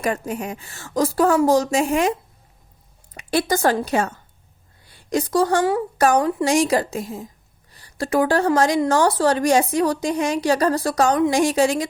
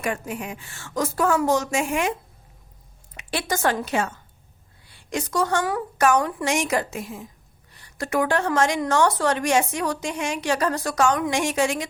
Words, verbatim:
करते हैं उसको हम बोलते हैं इत संख्या। इसको हम काउंट नहीं करते हैं। तो टोटल हमारे नौ स्वर भी ऐसे होते हैं कि अगर हम इसको काउंट नहीं करेंगे